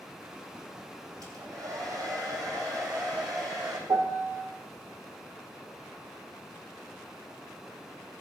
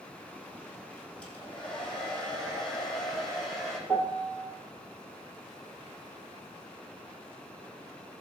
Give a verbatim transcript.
(no speech)